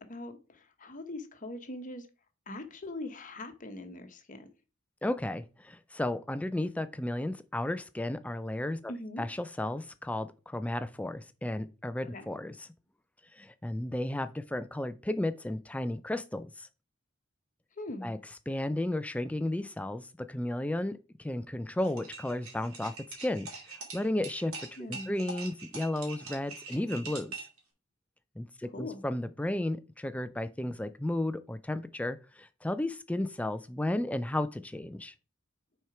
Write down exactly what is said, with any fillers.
about how these color changes actually happen in their skin. Okay, so underneath a chameleon's outer skin are layers of Hmm. special cells called chromatophores and Okay. iridophores, and they have different colored pigments and tiny crystals. By Hmm. expanding or shrinking these cells, the chameleon can control which colors bounce off its skin, letting it shift between Yeah. greens, yellows, reds, and even blues. And signals Cool. from the brain, triggered by things like mood or temperature, tell these skin cells when and how to change.